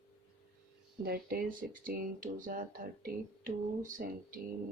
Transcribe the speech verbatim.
that is sixteen twos are thirty-two centimeters.